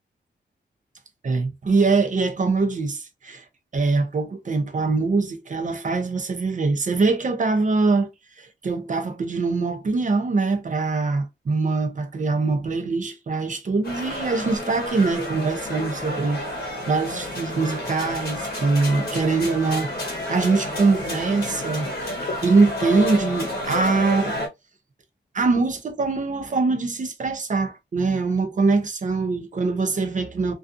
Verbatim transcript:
É. E é, e é como eu disse, é, há pouco tempo, a música, ela faz você viver. Você vê que eu tava, que eu tava pedindo uma opinião, né, para uma, para criar uma playlist para estudos e a gente está aqui, né, conversando sobre vários estilos musicais e, querendo ou não, a gente conversa e entende a a música como uma forma de se expressar, né? Uma conexão. E quando você vê que não